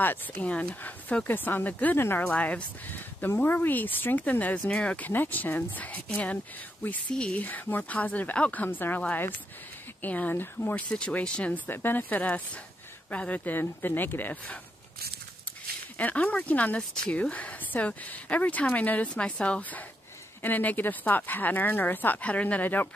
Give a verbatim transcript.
thoughts and focus on the good in our lives, the more we strengthen those neural connections and we see more positive outcomes in our lives and more situations that benefit us rather than the negative. And I'm working on this too. So every time I notice myself in a negative thought pattern or a thought pattern that I don't